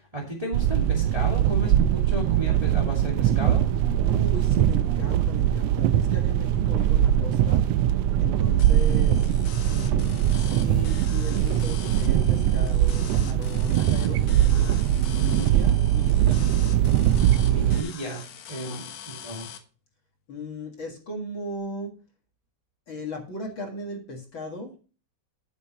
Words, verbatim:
¿A ti te gusta el pescado? ¿Comes mucho comida a base de pescado? Uy, sí, me encanta, me encanta. Es que acá en México vivo en la costa, entonces sí, sí es rico comer pescado, camarón, acá hay algo que se llama anguilla. Anguilla, eh, no. Mm, es como eh, la pura carne del pescado,